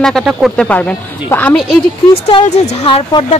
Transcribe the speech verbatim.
কেনাকাটা করতে পারবেন। তো আমি এই যে ক্রিস্টাল যে ঝাড় পর্দা